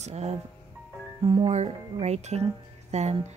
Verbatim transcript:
of more writing than